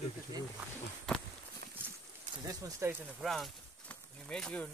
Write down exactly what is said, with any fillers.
Look at it. So this one stays in the ground. And you make your